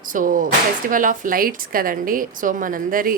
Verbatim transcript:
So festival of lights కదండి. So మనందరి